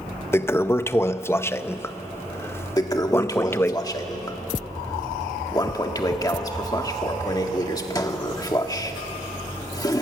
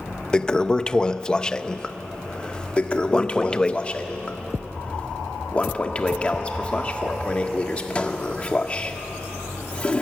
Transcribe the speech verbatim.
The Gerber toilet flushing. The Gerber one point two eight flushing. one point two eight gallons per flush, four point eight liters per flush.